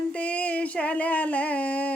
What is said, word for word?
शाल्याला